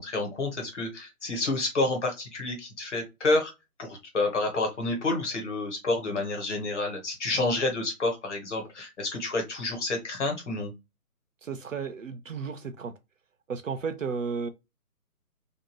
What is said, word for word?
rentrer en compte? Est-ce que c'est ce sport en particulier qui te fait peur pour t par par rapport à ton épaule ou c'est le sport de manière générale? Si tu changerais de sport, par exemple, est-ce que tu aurais toujours cette crainte ou non? Ça serait, heu, toujours cette crainte. Parce qu'en fait, heu